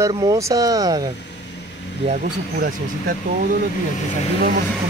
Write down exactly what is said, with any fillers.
Hermosa. Le hago su curacióncita todos los días. Desayuno, almuerzo y comida.